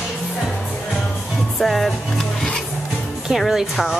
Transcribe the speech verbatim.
It's a, you can't really tell.